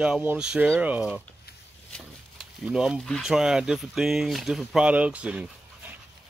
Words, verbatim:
I want to share. Uh, you know, I'm gonna be trying different things, different products, and